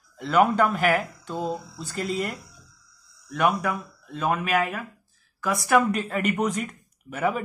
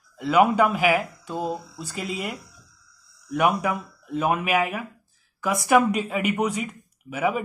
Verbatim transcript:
Long term है तो उसके लिए लॉन्ग टर्म लोन में आएगा। कस्टम डिपॉजिट बराबर